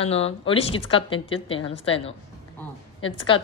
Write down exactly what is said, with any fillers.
あの、折り式使ってんって言ってん、あの、二重の。うん。いや、使っ